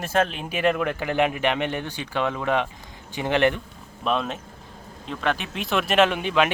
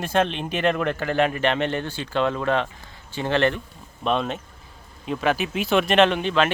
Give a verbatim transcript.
Sir interior కూడా ఎక్కడ ఎలాంటి డ్యామేజ్ లేదు, సీట్ కవర్లు కూడా చినగలేదు, బాగున్నాయి. ఇవి ప్రతి పీస్ ఒరిజినల్ ఉంది. బండి